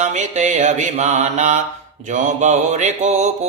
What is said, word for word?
मिते अभिमाना जो बहुरिको